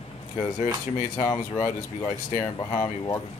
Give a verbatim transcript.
Because there's too many times where I'll just be like staring behind me, walking